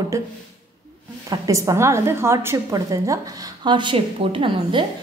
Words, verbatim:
போட்டு ப்ராக்டிஸ் பண்ணலாம். அல்லது ஹார்ட் ஷேப் போட தெரிஞ்சால் ஹார்ட் ஷேப் போட்டு நம்ம வந்து